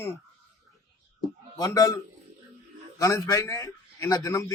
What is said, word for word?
ગોંડલ ગણેશભાઈને એના જન્મદિવસ